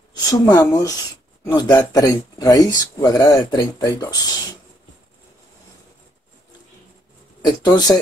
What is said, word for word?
Sumamos, nos da raíz cuadrada de treinta y dos. Entonces,